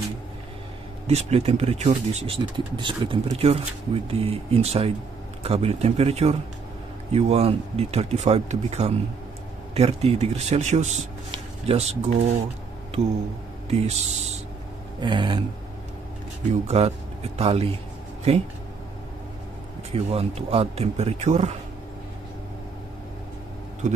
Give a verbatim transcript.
display temperature. This is the display temperature with the inside cabinet temperature. You want the thirty-five to become thirty degrees Celsius, just go to this and you got a tally. Okay, if you want to add temperature